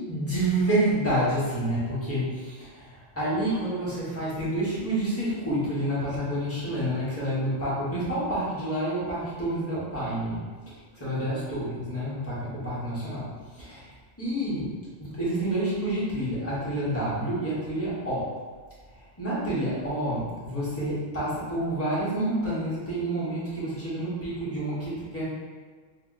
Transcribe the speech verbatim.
De verdade, assim, né, porque ali quando você faz tem dois tipos de circuito ali na Patagônia chilena, né, que você leva do pa... o principal parque de lá é o Parque Torres del Paine, que você vai ver as torres, né, o parque, o parque nacional. E existem dois tipos de trilha, a trilha W e a trilha O. Na trilha O, você passa por várias montanhas e tem um momento que você chega no pico de uma que é